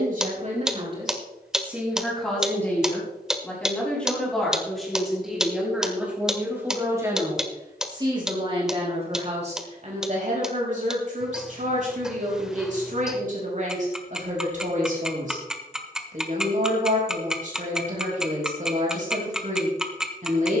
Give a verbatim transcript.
Jacqueline noticed, seeing her cause in danger, like another Joan of Arc, though she was indeed a younger and much more beautiful girl general, seized the lion banner of her house, and at the head of her reserve troops charged through the open gate straight into the ranks of her victorious foes. The young Lord of Arkell walked straight up to Hercules, the largest of the three, and laid